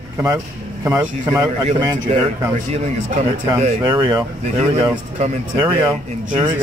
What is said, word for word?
Come out. Come out. She's come out. I command today. you. There it comes. Her healing is coming there it comes. today. There we go. The there we go. Is coming today. There we go. In Jesus' there we go.